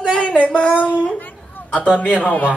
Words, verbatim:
đây này mang à toàn miệng không bà